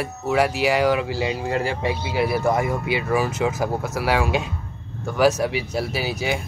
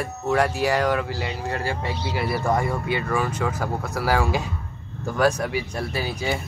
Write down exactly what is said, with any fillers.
उड़ा दिया है और अभी लैंड भी कर दिया, पैक भी कर दिया। तो आई होप ये ड्रोन शॉट्स आपको पसंद आए होंगे। तो बस अभी चलते नीचे।